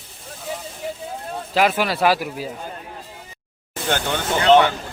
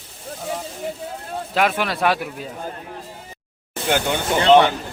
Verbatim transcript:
ચારસો ને સાત રૂપિયા ત્રણસો બાવન